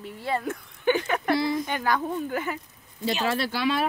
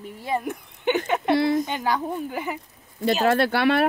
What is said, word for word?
viviendo mm. en la jungla. Detrás de cámara.